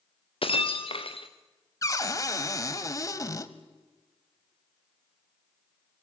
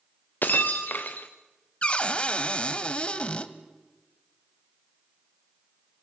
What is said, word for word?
(no speech)